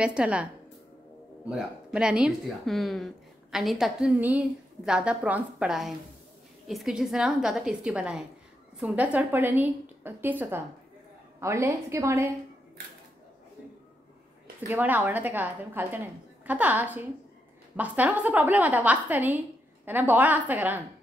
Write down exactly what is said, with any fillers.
बेस्टला बऱ्या बऱ्या न्ही आनी तातूंत न्ही ज़्यादा प्रॉन्स पड़ा है, इसकी वजह से ना ज़्यादा टेस्टी बना है। सुंगटा चढ़ पड़े न्ही टेस्ट जाता। आवडले सुके बांगडे? सुके बांगडे आवडना तेका, खाले ताणें खाता अशी भाजतना कसो प्रॉब्लेम आता, वाचता न्ही तेन्ना बोवाळ आसता घरान।